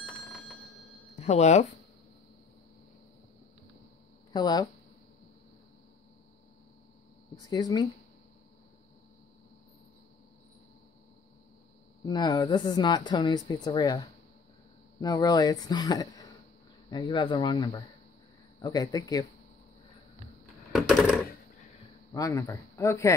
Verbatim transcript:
Hello? Hello? Excuse me? No, this is not Tony's Pizzeria. No, really, it's not. No, you have the wrong number. Okay, thank you. Wrong number. Okay.